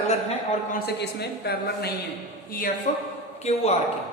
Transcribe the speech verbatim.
Parallel है और कौन से केस में पैरेलल नहीं है, ई एफ क्यू आर के।